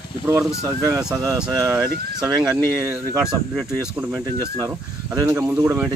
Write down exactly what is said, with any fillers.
ఇప్పటి వరకు సవ్యంగా అది సవ్యంగా అన్ని రికార్డ్స్ అప్డేట్ చేసుకుంటూ మెయింటైన్ చేస్తున్నారు. అదేవిధంగా ముందు కూడా మెయింటైన్